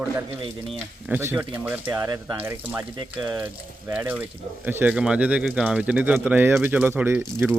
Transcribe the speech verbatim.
ਤੋੜ ਕਰਕੇ ਵੇਚ ਦੇਣੀ ਆ ਕੋਈ ਝੋਟੀਆਂ ਮਗਰ ਤਿਆਰ ਹੈ ਤੇ ਤਾਂ ਕਰਕੇ ਇੱਕ ਮੱਝ ਤੇ ਇੱਕ ਵੈੜ ਹੈ ਉਹ ਵੇਚਣੀ। ਅੱਛਾ, ਇੱਕ ਮੱਝ ਤੇ ਇੱਕ ਗਾਂ ਵੇਚਣੀ ਤੇ ਉਤਰਾ ਇਹ ਆ ਵੀ ਚਲੋ ਥੋੜੀ ਜ਼ਰੂਰ